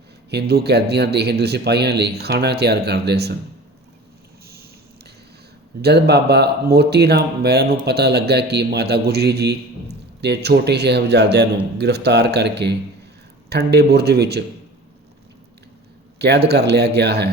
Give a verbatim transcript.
ਹਿੰਦੂ ਕੈਦੀਆਂ ਅਤੇ ਹਿੰਦੂ ਸਿਪਾਹੀਆਂ ਲਈ ਖਾਣਾ ਤਿਆਰ ਕਰਦੇ ਸਨ। ਜਦ ਬਾਬਾ ਮੋਤੀ ਰਾਮ ਮਹਿਰਾ ਨੂੰ ਪਤਾ ਲੱਗਾ ਕਿ ਮਾਤਾ ਗੁਜਰੀ ਜੀ ਅਤੇ ਛੋਟੇ ਸਾਹਿਬਜ਼ਾਦਿਆਂ ਨੂੰ ਗ੍ਰਿਫਤਾਰ ਕਰਕੇ ਠੰਡੇ ਬੁਰਜ ਵਿੱਚ ਕੈਦ ਕਰ ਲਿਆ ਗਿਆ ਹੈ